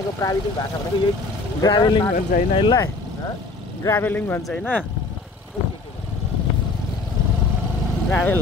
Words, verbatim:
प्राविधिक भाषा भनेको यही ग्राभेलिङ भन्छ हैन यसलाई ग्राभेलिङ भन्छ हैन ग्राभेल